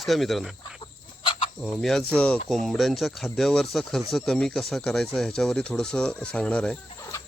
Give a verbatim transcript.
नमस्कार मित्रांनो, मी आज कोंबड्यांच्या खाद्यावरचा खर्च कमी कसा करायचा ह्याच्यावरही थोडंसं सांगणार आहे.